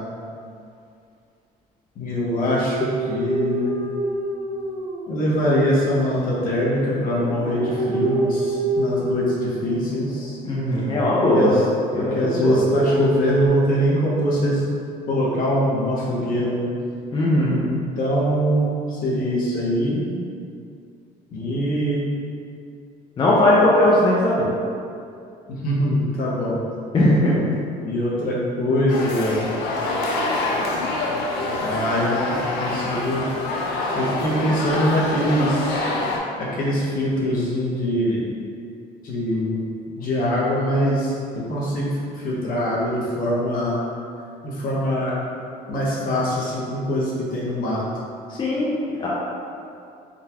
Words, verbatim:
Eu acho que eu levaria essa manta térmica para não morrer de frio nas, nas noites difíceis. Porque, às- porque às vezes está chovendo, não tem nem como você s- colocar um- uma fogueira. Então, seria isso aí. E Não vale copiar o sintetizador. tá bom. E outra coisa. Ah, eu não, não sei. Eu fiquei pensando naqueles aqueles filtrozinhos de, de, de água, mas eu consigo filtrar água de forma, de forma mais fácil, assim, com coisas que tem no mato. Sim,